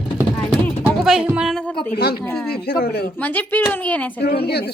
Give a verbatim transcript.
आणि अगो बाई म्हणा म्हणजे पिळून घेण्यासाठी